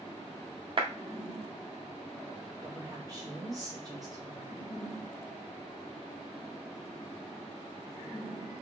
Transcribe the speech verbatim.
Or perhaps shoes, suggest